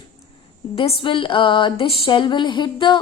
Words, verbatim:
this will uh, this shell will hit the